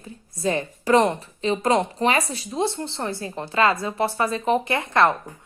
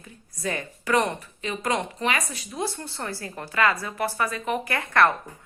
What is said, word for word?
zero. Pronto, eu pronto. Com essas duas funções encontradas, eu posso fazer qualquer cálculo.